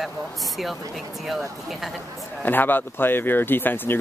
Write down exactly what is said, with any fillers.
That will seal the big deal at the end. So. And how about the play of your defense and your